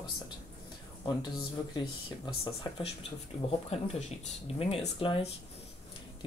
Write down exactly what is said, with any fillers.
kostet. Und das ist wirklich, was das Hackfleisch betrifft, überhaupt kein Unterschied. Die Menge ist gleich,